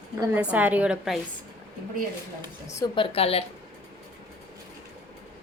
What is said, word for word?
இந்த சாரியோட ப்ரைஸ் இப்படி எடுக்கலாம். Super colour.